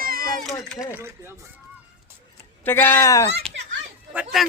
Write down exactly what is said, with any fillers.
ટકા પતંગ